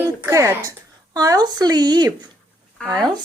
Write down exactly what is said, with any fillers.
Cat. I'll sleep. I'll